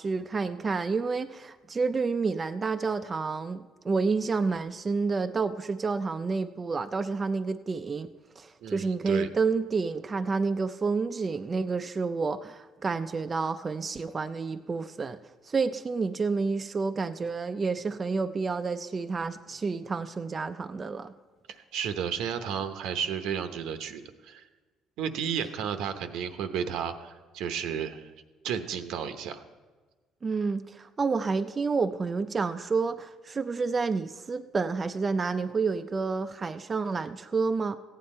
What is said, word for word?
去看一看，因为其实对于米兰大教堂，我印象蛮深的，倒不是教堂内部了，倒是它那个顶，就是你可以登顶看它那个风景，那个是我感觉到很喜欢的一部分。所以听你这么一说，感觉也是很有必要再去一趟去一趟圣家堂的了。是的，圣家堂还是非常值得去的，因为第一眼看到它肯定会被它就是震惊到一下。嗯，哦，我还听我朋友讲说，是不是在里斯本还是在哪里会有一个海上缆车吗？